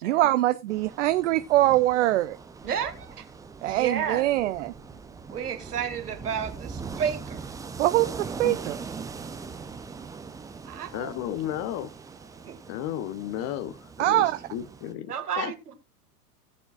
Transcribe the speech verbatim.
You all must be hungry for a word. Yeah. Amen. Yeah. We're excited about the speaker. Well, who's the speaker? I don't know. I don't know. Oh, nobody.